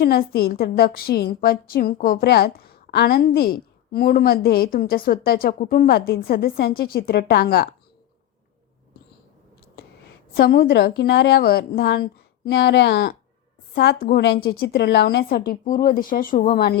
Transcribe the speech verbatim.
नसतील तर दक्षिण पश्चिम कोपऱ्यात आनंदी मूडमध्ये तुमच्या स्वतःच्या कुटुंबातील सदस्यांचे चित्र टांगा. समुद्र किनाऱ्यावर धावणाऱ्या सात घोड्यांचे चित्र लावण्यासाठी पूर्व दिशा शुभ मानली